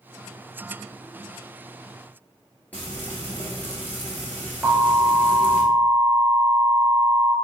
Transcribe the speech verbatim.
(no speech)